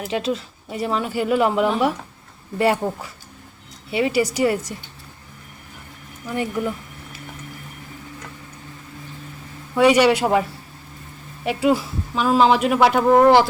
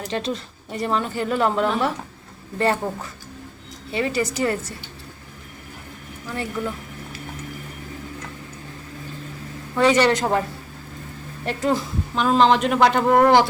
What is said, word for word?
এটা একটু ওই যে মানু খেললো লম্বা লম্বা ব্যাপক হেভি টেস্টি হয়েছে অনেকগুলো হয়ে যাবে সবার একটু মানুষ মামার জন্য পাঠাবো অত